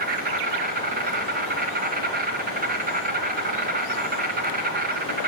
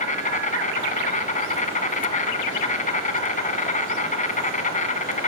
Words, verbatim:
(no speech)